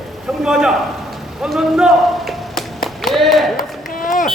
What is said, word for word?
청구하자. 건넌다. 예.